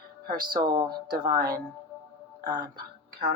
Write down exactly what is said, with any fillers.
her soul divine um,